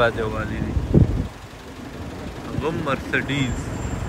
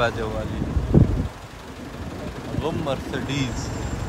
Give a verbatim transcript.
आ जाओ वाली वो मर्सिडीज